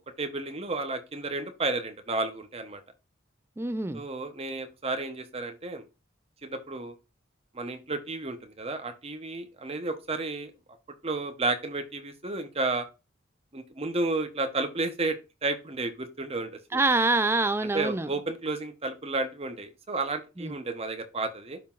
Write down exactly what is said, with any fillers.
ఒకటే బిల్డింగ్‌లో అలా కింద రెండు పైన రెండు నాలుగు ఉంటాయన్నమాట. హుహు. సో, నేను ఒకసారి ఏం చేశానంటే, చిన్నప్పుడు మన ఇంట్లో టీవీ ఉంటుంది కదా! ఆ టీవీ అనేది ఒకసారి అప్పట్లో బ్లాక్ అండ్ వైట్ టీవీస్ ఇంకా ఇంక ముందు ఇట్లా తలుపులేసే టైప్ ఉండేవి గుర్తుండే ఉండొచ్చు ఆ! మీకు. ఆ! ఆ! అంటే అవునవును. ఓపెన్ క్లోజింగ్ తలుపులు లాంటివి ఉండేవి. సో, అలాంటి టీవీ హ్మ్. ఉండేది మా దగ్గర పాతది.